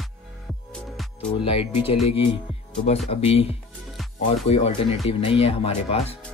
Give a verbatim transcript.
तो लाइट भी चलेगी। तो बस अभी और कोई ऑल्टरनेटिव नहीं है हमारे पास।